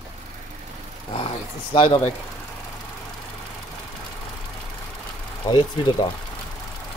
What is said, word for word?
Ah, jetzt ist es leider weg. War jetzt wieder da.